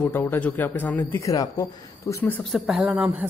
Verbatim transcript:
वोटा वोटा जो कि आपके सामने दिख रहा है आपको, तो उसमें सबसे पहला नाम है